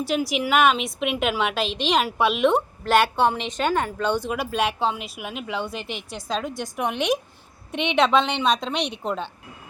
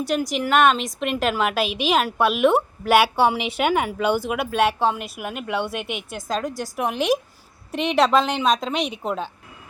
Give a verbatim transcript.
కొంచెం చిన్న miss print అనమాట ఇది. అండ్ పళ్ళు బ్లాక్ కాంబినేషన్ అండ్ బ్లౌజ్ కూడా బ్లాక్ కాంబినేషన్లోనే బ్లౌజ్ అయితే ఇచ్చేస్తాడు. Just only three double nine మాత్రమే ఇది కూడా.